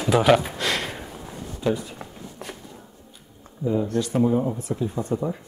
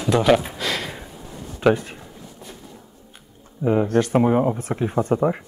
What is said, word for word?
Dobra. Cześć. Wiesz co mówią o wysokich facetach?